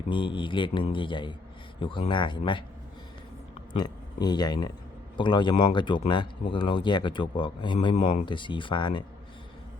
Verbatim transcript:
มีอีกเลขหนึ่งใหญ่ๆอยู่ข้างหน้าเห็นไหมเนี่ยใหญ่ๆเนี่ยพวกเราอย่ามองกระจกนะพวกเราแยกกระจกออกให้ไม่มองแต่สีฟ้าเนี่ย